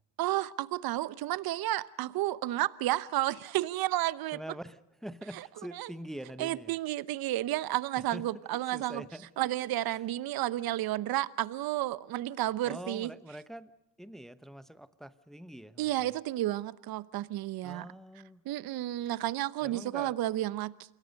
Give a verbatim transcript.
Oh, aku tahu, cuman kayaknya aku engap ya kalau nyanyiin lagu itu. Kenapa? Su tinggi ya Eh, nadanya ya? tinggi tinggi, dia aku nggak sanggup aku nggak Susah sanggup. ya? Lagunya Tiara Andini, lagunya Lyodra, aku mending kabur Oh, mere sih. mereka ini ya, termasuk oktav tinggi ya Iya, mereka itu ya? tinggi banget Kak, oktavnya, iya. Oh. Mhm, makanya aku lebih Emang suka Kak lagu-lagu yang laki.